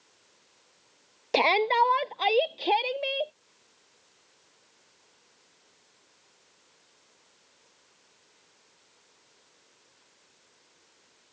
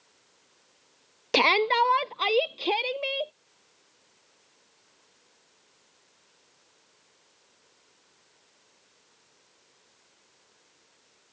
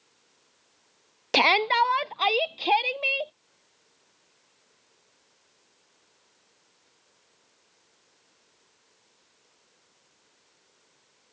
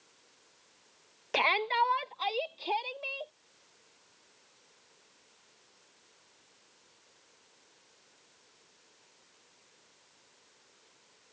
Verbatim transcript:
ten dollars? Are you kidding me?